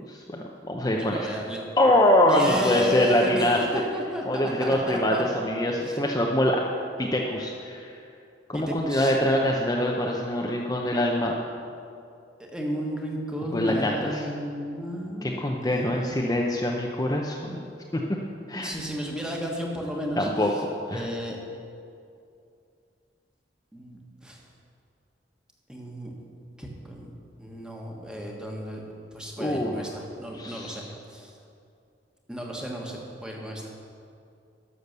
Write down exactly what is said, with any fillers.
Pues, bueno, vamos a ir con esta. ¡Oh! No puede ser, la atinaste. Como de los primates, amigos. Es que me sonó como la Pithecus. ¿Cómo continúa detrás de la escena que parece en un rincón del alma? En un rincón. Pues la cantas. Qué contento en silencio a mi corazón. Si, si me supiera la canción, por lo menos. Tampoco. Eh, ¿En qué? No, eh, ¿dónde? Pues voy a ir con esta. No, no lo sé. No lo sé, no lo sé. Voy a ir con esta.